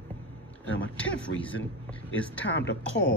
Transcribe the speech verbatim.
And my tenth reason, it's time to call